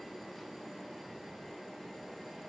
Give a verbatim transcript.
(no speech)